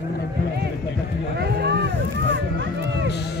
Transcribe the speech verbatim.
Gracias.